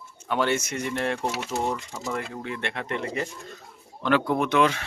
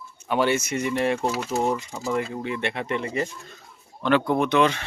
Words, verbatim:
আমার এই সিজনে কবুতর আপনাদেরকে উড়িয়ে দেখাতে লেগে অনেক কবুতর